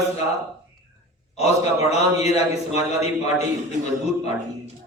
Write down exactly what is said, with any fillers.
और उसका परिणाम ये रहा कि समाजवादी पार्टी इतनी मजबूत पार्टी है।